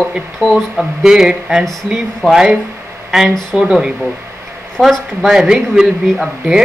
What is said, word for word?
Ethos update and sleep five and Sodo reboot. First, my rig will be updated.